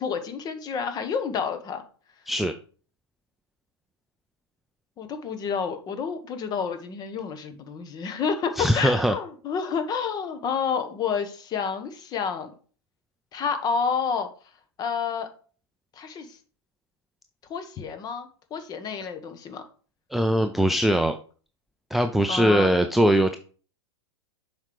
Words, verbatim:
我今天居然还用到了它。是。我都不知道，我我都不知道我今天用了什么东西。呃，我想想，它哦，呃，它是拖鞋吗？拖鞋那一类的东西吗？嗯，不是哦，它不是呃，做用，